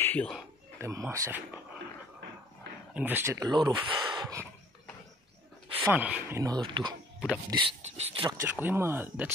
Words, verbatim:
Here, they must have invested a lot of fun in order to put up this structure. That's